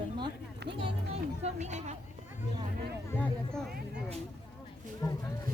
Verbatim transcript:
เหลืองเนาะนี่ไงนี่ไงช่วงนี้ไงคะยอดแล้วก็สีเหลือง